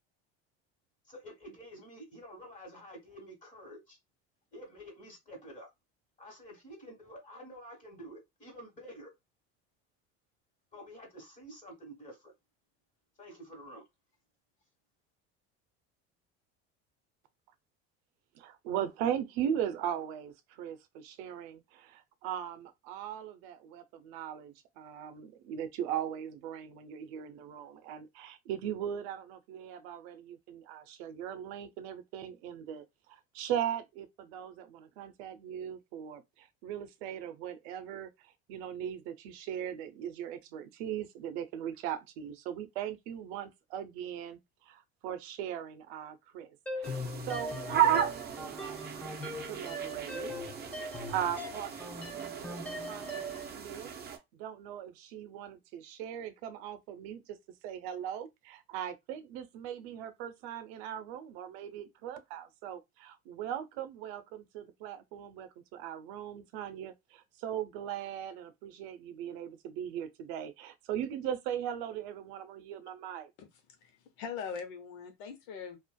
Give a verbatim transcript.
So it, it gave me, he don't realize how it gave me courage. It made me step it up. I said, if he can do it, I know I can do it, even bigger. But we had to see something different. Thank you for the room. Well, thank you as always, Chris, for sharing um, all of that wealth of knowledge um, that you always bring when you're here in the room. And if you would, I don't know if you have already, you can uh, share your link and everything in the chat if for those that want to contact you for real estate or whatever, you know, needs that you share that is your expertise, that they can reach out to you. So we thank you once again for sharing, uh, Chris. So, uh, don't know if she wanted to share and come off of mute just to say hello. I think this may be her first time in our room or maybe Clubhouse. So welcome, welcome to the platform. Welcome to our room, Tanya. So glad and appreciate you being able to be here today. So you can just say hello to everyone. I'm going to yield my mic. Hello, everyone. Thanks for